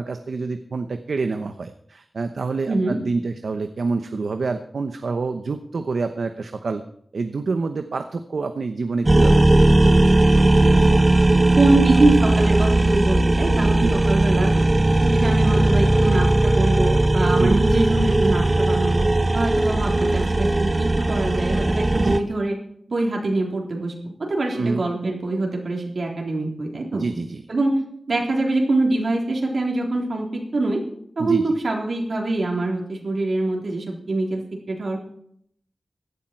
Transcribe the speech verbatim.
কাছ থেকে যদি ফোনটা কেড়ে নেওয়া হয়, অ্যা তাহলে হু, আপনার হু। দিনটা তাহলে কেমন শুরু হবে? আর ফোন সহ যুক্ত করে আপনার একটা সকাল, এই দুটোর মধ্যে পার্থক্য আপনি জীবনে কিভাবে করবেন? ফোনবিহীন সকালের কথা যদি বলতে চাই, তাহলে সকালবেলা উঠে আমি হয়তোবা একটু নাস্তা করব বা আমার হুম, নিজের জন্য একটু নাস্তা বানাবো। বা হয়তোবা ভাববো যে আজকে আসলে কি, কি করা যায়? হয়তোবা একটা বই ধরে বই হাতে নিয়ে পড়তে বসবো। হতে পারে সেটা হুম। গল্পের বই, হতে পারে সেটি একাডেমিক বই, তাই তো? জি, জি, জি। এবং দেখা যাবে যে কোনো ডিভাইসের সাথে আমি যখন সম্পৃক্ত নই, তখন জি, জি। খুব স্বাভাবিকভাবেই আমার হচ্ছে শরীরের মধ্যে যেসব কেমিক্যাল সিক্রেট হওয়ার